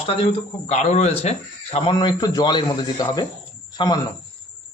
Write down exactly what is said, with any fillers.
রসটা যেহেতু খুব গাঢ় রয়েছে সামান্য একটু জল এর মধ্যে দিতে হবে, সামান্য।